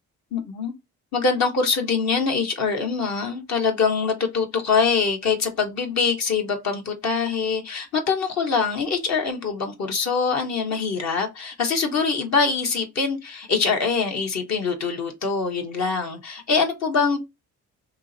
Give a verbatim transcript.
Mm. Magandang kurso din 'yan na H R M, ah. Talagang matututo ka, eh, kahit sa pagbe-bake, sa iba pang putahe. Matanong ko lang, yung H R M po bang kurso, ano 'yan, mahirap? Kasi siguro yung iba iisipin H R M, iisipin luto-luto, yun lang. Eh, ano po bang